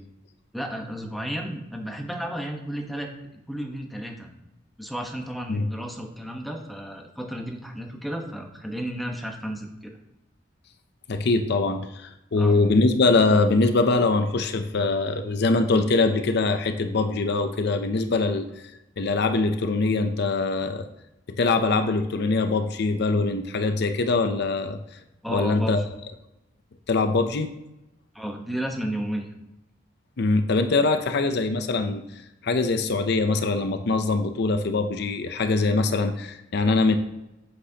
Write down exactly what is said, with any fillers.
لا اسبوعيا بحب العبها يعني كل تلات كل يومين ثلاثه. بس هو عشان طبعا مم. الدراسه والكلام ده، فالفتره دي امتحانات وكده، فخلاني ان انا مش عارف انزل كده. اكيد طبعا. اه. وبالنسبه ل... بالنسبه بقى لو هنخش في زي ما انت قلت لي قبل كده حته بابجي بقى وكده، بالنسبه لل... للالعاب الالكترونيه، انت بتلعب العاب الكترونيه بابجي فالورنت حاجات زي كده، ولا ولا اه انت بابجي. بتلعب بابجي؟ اه دي لازمه يوميه. امم طب انت ايه رايك في حاجه زي مثلا حاجه زي السعوديه مثلا لما تنظم بطوله في بابجي، حاجه زي مثلا، يعني انا